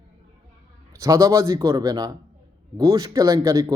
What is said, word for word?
চাঁদাবাজি করবে না, ঘুষ কেলেঙ্কারি